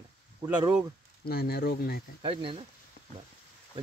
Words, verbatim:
कुठला रोग नाही? नाही रोग नाही काय, काहीच नाही ना.